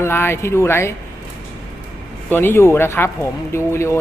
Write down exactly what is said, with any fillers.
ออนไลน์ที่ดูไลฟ์ตัวนี้อยู่นะครับผมดูวิดีโอ